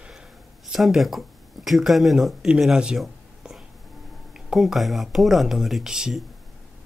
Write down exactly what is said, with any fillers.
さんびゃくきゅうかいめの夢ラジオ。今回はポーランドの歴史